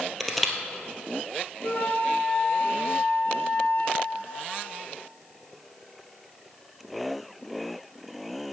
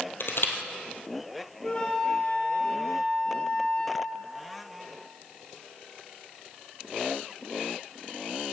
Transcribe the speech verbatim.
(no speech)